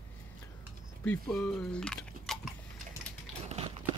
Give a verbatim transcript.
Happy fight.